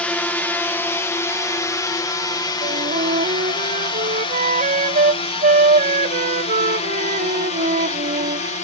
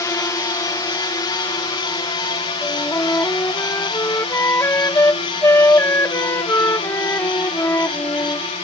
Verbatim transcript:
(no speech)